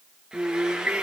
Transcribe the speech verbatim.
Maybe